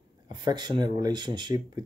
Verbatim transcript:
affectionate relationship with